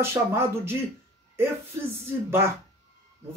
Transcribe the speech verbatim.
chamado de Efzibá.